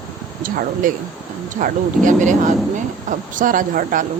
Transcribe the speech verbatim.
झाड़ू ले झाड़ू उठ गया मेरे हाथ में, अब सारा झाड़ डालूँ।